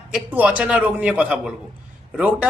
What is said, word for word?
একটু অচেনা রোগ নিয়ে কথা বলবো। রোগটা